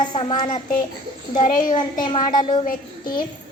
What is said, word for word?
ಸಮಾನತೆ ದೊರೆಯುವಂತೆ ಮಾಡಲು ವ್ಯಕ್ತಿ